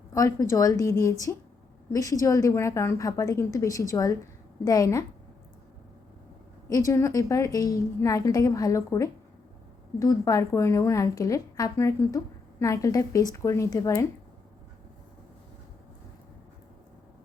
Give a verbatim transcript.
অল্প জল দিয়ে দিয়েছি, বেশি জল দেবো না কারণ ভাপাতে কিন্তু বেশি জল দেয় না। এই জন্য এবার এই নারকেলটাকে ভালো করে দুধ বার করে নেব নারকেলের। আপনারা কিন্তু নারকেলটা পেস্ট করে নিতে পারেন।